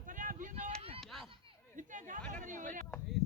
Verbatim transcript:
કર્યા બે નવ ને હિતે જાતા કરી